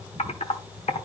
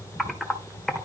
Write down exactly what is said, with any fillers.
(no speech)